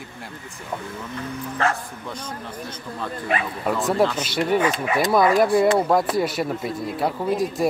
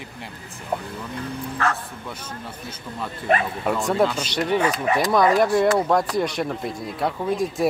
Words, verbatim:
Aleksandar, proširili smo temu, ali ja bih evo ubacio još jedno pitanje. Kako vidite